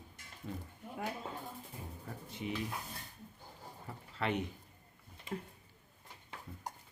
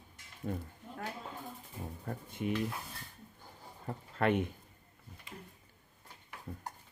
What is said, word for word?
Ừ. Đấy.ผักชีผักไผ่